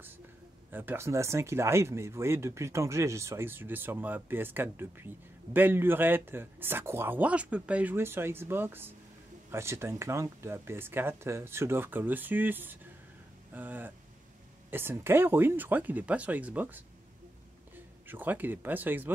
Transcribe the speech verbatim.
Persona cinq, il arrive, mais vous voyez, depuis le temps que j'ai, j'ai sur, sur ma P S quatre depuis belle lurette. Sakura War, je peux pas y jouer sur Xbox. Ratchet and Clank de la P S quatre, Shadow of Colossus, euh, S N K Heroine, je crois qu'il n'est pas sur Xbox. Je crois qu'il n'est pas sur Xbox.